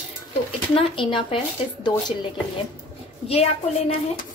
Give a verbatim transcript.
तो इतना इनफ है इस दो चिल्ले के लिए। ये आपको लेना है